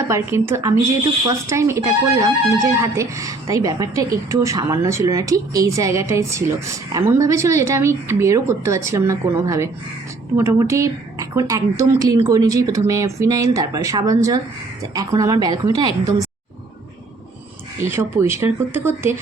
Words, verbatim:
ব্যাপার, কিন্তু আমি যেহেতু ফার্স্ট টাইম এটা করলাম নিজের হাতে, তাই ব্যাপারটা একটুও সামান্য ছিল না, ঠিক এই জায়গাটাই ছিল, এমনভাবে ছিল যেটা আমি বেরও করতে পারছিলাম না কোনোভাবে। মোটামুটি এখন একদম ক্লিন করে নিয়েছি, প্রথমে ফিনাইল তারপর সাবান জল। এখন আমার ব্যালকনিটা একদম এইসব পরিষ্কার করতে করতে